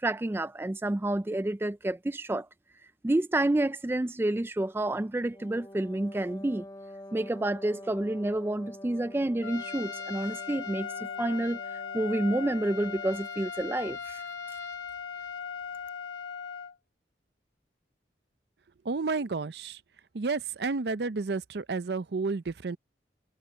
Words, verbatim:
cracking up, and somehow the editor kept this shot. These tiny accidents really show how unpredictable filming can be. Makeup artists probably never want to sneeze again during shoots, and honestly, it makes the final movie more memorable because it feels alive. Oh my gosh. Yes, and weather disaster as a whole different.